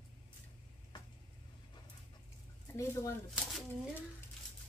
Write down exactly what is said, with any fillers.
I need the one. No.